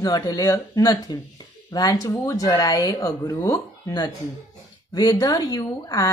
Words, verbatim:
Not એટલે નથી. વાંચવું જરાય અઘરું નથી. Whether you are